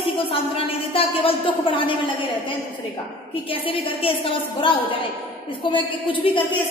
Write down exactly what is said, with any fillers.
किसी को सांत्वना नहीं देता, केवल दुख बढ़ाने में लगे रहते हैं दूसरे का, कि कैसे भी करके इसका बस बुरा हो जाए, इसको मैं कुछ भी करके